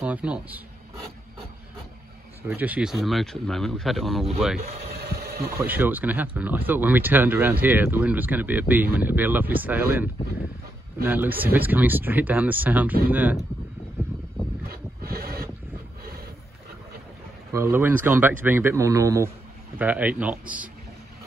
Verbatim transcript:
five knots. So we're just using the motor at the moment. We've had it on all the way. I'm not quite sure what's going to happen. I thought when we turned around here the wind was going to be a beam and it would be a lovely sail in. But now it looks as if it's coming straight down the sound from there. Well, the wind's gone back to being a bit more normal, about eight knots.